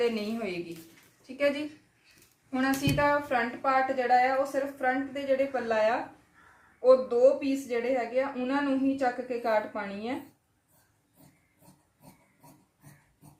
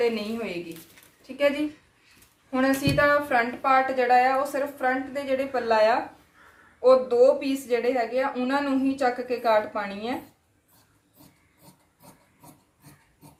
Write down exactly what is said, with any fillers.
ਤੇ ਨਹੀਂ ਹੋਏਗੀ। ਠੀਕ ਹੈ ਜੀ। ਹੁਣ ਅਸੀਂ ਤਾਂ ਫਰੰਟ ਪਾਰਟ ਜਿਹੜਾ ਆ ਉਹ ਸਿਰਫ ਫਰੰਟ ਦੇ ਜਿਹੜੇ ਪੱਲਾ ਆ ਉਹ ਦੋ ਪੀਸ ਜਿਹੜੇ ਹੈਗੇ ਆ ਉਹਨਾਂ ਨੂੰ ਹੀ ਚੱਕ ਕੇ ਕਾਟ ਪਾਣੀ ਹੈ।